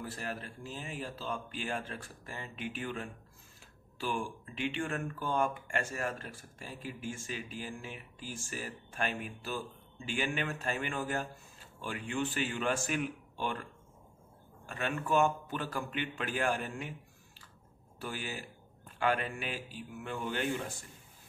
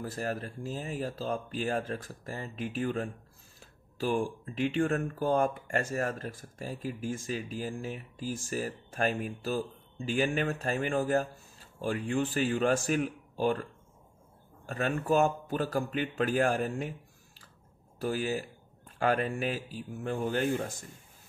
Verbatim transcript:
हमेशा याद रखनी है, या तो आप ये याद रख सकते हैं डी टी यू रन। तो डी टी यू रन को आप ऐसे याद रख सकते हैं कि डी से डी एन ए, टी से थायमीन, तो डी एन ए में थायमीन हो गया, और यू से यूरासिल, और रन को आप पूरा कंप्लीट पढ़िए आर एन ए, तो ये आर एन ए में हो गया यूरासिल।